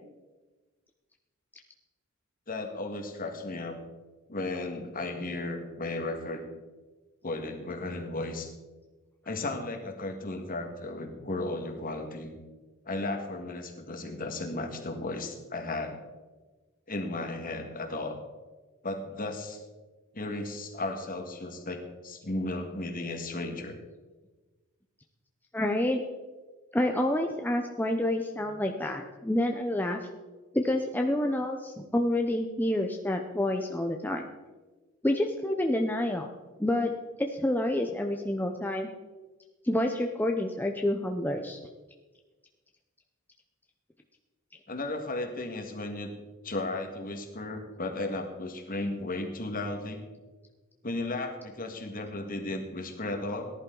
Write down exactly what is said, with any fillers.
That always cracks me up when I hear my record recorded, recorded voice. I sound like a cartoon character with poor audio quality. I laugh for minutes because it doesn't match the voice I had in my head at all. But thus, hearing ourselves feels like meeting a stranger. Right? I always ask why do I sound like that? Then I laugh because everyone else already hears that voice all the time. We just live in denial, but it's hilarious every single time. Voice recordings are true humblers. Another funny thing is when you try to whisper but end up whispering way too loudly. When you laugh because you definitely didn't whisper at all,